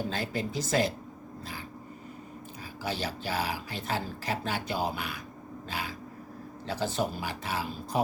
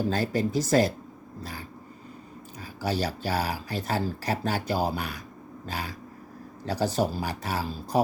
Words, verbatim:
ตรงไหนเป็นพิเศษนะก็อยากจะให้ท่านแคปหน้าจอมานะแล้วก็ส่งมาทางข้อ